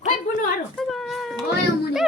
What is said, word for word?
Bye bye.